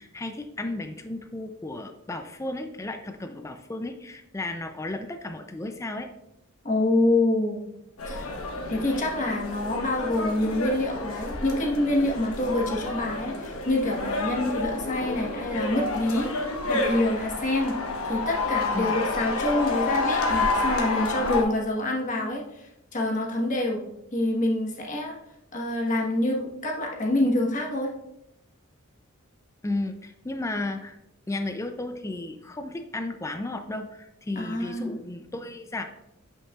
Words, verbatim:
hay thích ăn bánh trung thu của Bảo Phương ấy, cái loại thập cẩm của Bảo Phương ấy, là nó có lẫn tất cả mọi thứ hay sao ấy. Ồ, thế thì chắc là nó bao gồm những nguyên liệu đấy, những cái nguyên liệu mà tôi vừa chỉ cho bà ấy, như kiểu là nhân đậu xay này, hay là mứt bí, hạt điều, hạt sen, thì tất cả đều được xào chung với gia vị, xong rồi mình cho đường và dầu ăn vào ấy, chờ nó thấm đều thì mình sẽ uh, làm như các loại bánh bình thường khác thôi. Ừ, nhưng mà nhà người yêu tôi thì không thích ăn quá ngọt đâu. Thì ví dụ À, tôi giảm